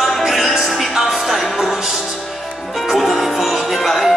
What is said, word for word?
Grüß mich auf deine Brust, Nikolai war nicht weit.